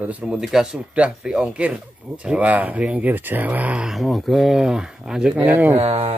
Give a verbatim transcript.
Terus Rumudika sudah free ongkir Jawa. Free ongkir Jawa. Monggo lanjut kan.